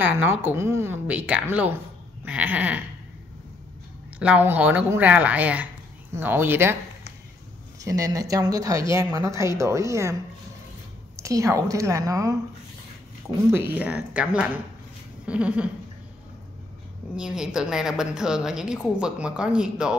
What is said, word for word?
là nó cũng bị cảm luôn. À, lâu hồi nó cũng ra lại à, ngộ gì đó. Cho nên là trong cái thời gian mà nó thay đổi khí hậu thế là nó cũng bị cảm lạnh. Nhiều hiện tượng này là bình thường ở những cái khu vực mà có nhiệt độ